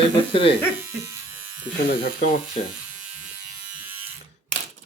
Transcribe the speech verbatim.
এই করছে রে পিছনে ঝটকা মারছে।